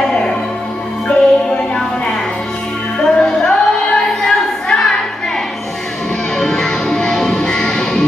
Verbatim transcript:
They were known as the Lords of Darkness.